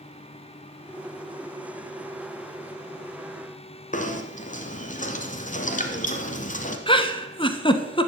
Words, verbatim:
(no speech)